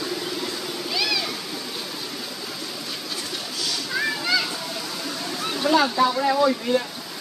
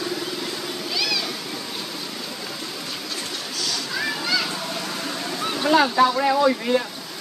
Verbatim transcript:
Cái làm cậu đây ôi kìa.